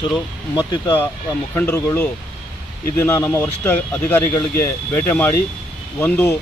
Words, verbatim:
ಮತ್ತಿತರ ಮುಖಂಡರುಗಳು ಈ ದಿನ ನಮ್ಮ ವರಿಷ್ಠ ಅಧಿಕಾರಿಗಳಿಗೆ ಭೇಟಿ ಮಾಡಿ ಒಂದು